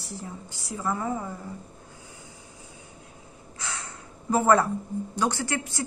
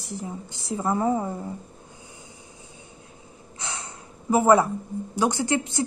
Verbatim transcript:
Si, hein. Si vraiment... Euh... Bon, voilà. Donc, c'était